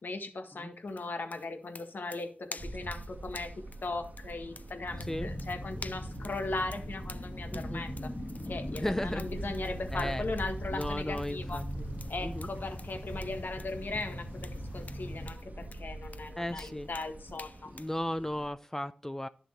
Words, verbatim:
ma io ci passo anche un'ora magari quando sono a letto, capito, in app come TikTok, Instagram, sì. Cioè continuo a scrollare fino a quando mi addormento, che non bisognerebbe fare, eh, quello è un altro lato no, negativo. No, ecco, mm-hmm. perché prima di andare a dormire è una cosa che sconsigliano, anche perché non, è, non eh, aiuta sì. il sonno. No, no, affatto, guarda.